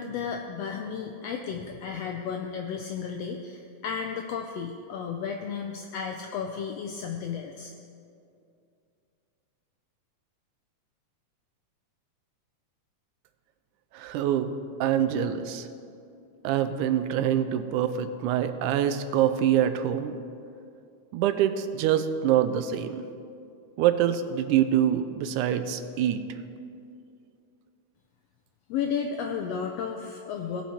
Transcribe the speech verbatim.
The bahmi, I think I had one every single day. And the coffee, uh, Vietnam's iced coffee is something else. Oh, I'm jealous. I've been trying to perfect my iced coffee at home, but it's just not the same. What else did you do besides eat? We did a lot of uh, work